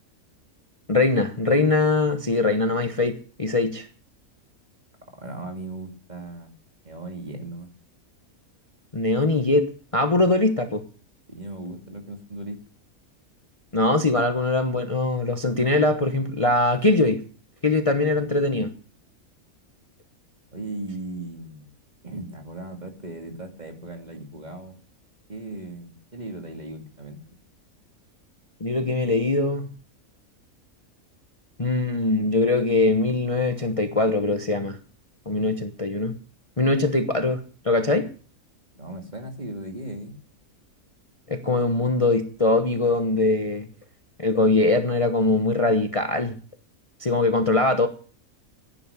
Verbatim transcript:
Reina, Reina, sí, Reina nomás y Fate y Sage. Ahora a mí me gusta Neon y Jet, ¿no? Neon y Jet. Ah, puro duelista, pues. Sí, no me gusta los que no son duelistas. No, sí, para algunos eran buenos. Los Centinelas, por ejemplo. La Killjoy. Killjoy también era entretenido. Oye, y acordamos todo este, de toda esta época en la que jugábamos. ¿Qué, qué libro te has leído últimamente? Libro que me he leído. mm, yo creo que mil novecientos ochenta y cuatro creo que se llama. O mil novecientos ochenta y uno. mil novecientos ochenta y cuatro, ¿lo cacháis? No, me suena así, pero ¿de qué? ¿Eh? Es como un mundo distópico donde el gobierno era como muy radical. Así como que controlaba todo.